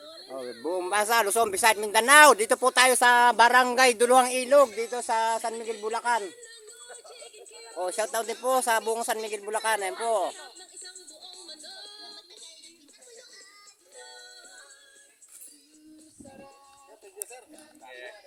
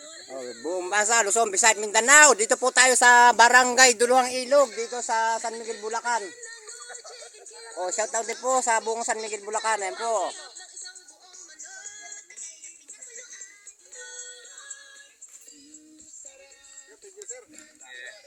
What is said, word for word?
Oh, buong basa, Luzon, Visayas, Mindanao. Dito po tayo sa Barangay Duluhang Ilog, dito sa San Miguel, Bulacan. Oh, shout out din po sa buong San Miguel, Bulacan. Ayan po.